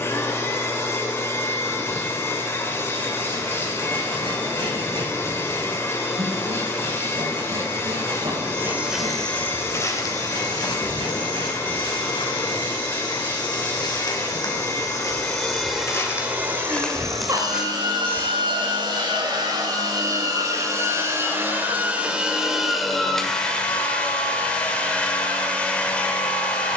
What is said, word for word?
(no speech)